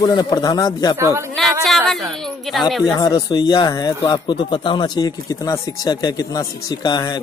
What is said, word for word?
बोले ना प्रधानाध्यापक ना चावल। आप यहाँ रसोईया हैं तो आपको तो पता होना चाहिए कि कितना शिक्षक है, कितना शिक्षिका है।